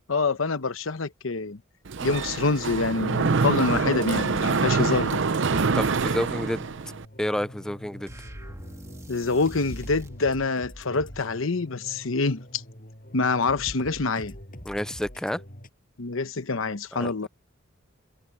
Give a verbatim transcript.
اه فانا برشح لك جيم اوف ثرونز يعني قولا واحدا يعني مفيهاش هزار. طب ذا ووكينج ديد، ايه رايك في ذا ووكينج ديد؟ ذا ووكينج ديد انا اتفرجت عليه بس ايه، ما معرفش ما جاش معايا. ما جاش سكه ها؟ ما جاش سكه معايا سبحان الله.